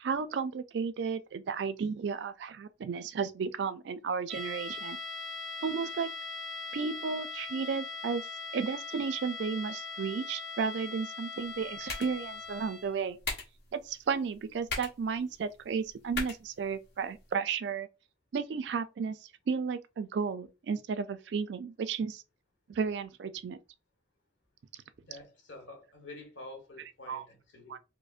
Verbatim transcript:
how complicated the idea of happiness has become in our generation. Almost like people treat it as a destination they must reach rather than something they experience along the way. It's funny because that mindset creates unnecessary pre- pressure, making happiness feel like a goal instead of a feeling, which is very unfortunate. That's a, a very powerful point, actually.